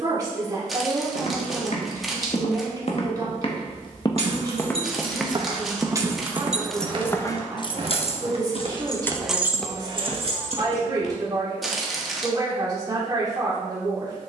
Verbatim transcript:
First is that federal family the Americans have adopted, with the security of small states. I agree to the bargain. The warehouse is not very far from the wharf.